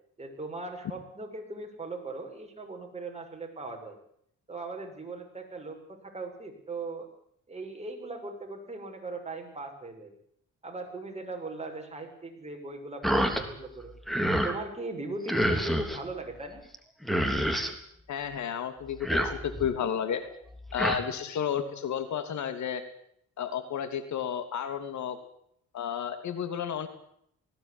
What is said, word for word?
যে তোমার স্বপ্নকে তুমি ফলো করো, এইসব অনুপ্রেরণা আসলে পাওয়া যায়। তো আমাদের জীবনের তো একটা লক্ষ্য থাকা উচিত। তো এই এইগুলা করতে করতেই মনে করো টাইম পাস হয়ে যায়। আবার তুমি যেটা বললা যে সাহিত্যিক যে বইগুলা পড়তে পছন্দ করো, তো তোমার কি বিভূতিভূষণকে খুব ভালো লাগে, তাই না? হ্যাঁ হ্যাঁ, আমার তো বিভূতিভূষণকে খুবই ভালো লাগে। আহ বিশেষ করে ওর কিছু গল্প আছে না, ওই যে আহ, অপরাজিত, আরণ্যক, আহ এই বইগুলো না